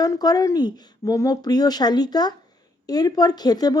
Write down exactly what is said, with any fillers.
করনি মোমো প্রিয় শালিকা। এরপর খেতে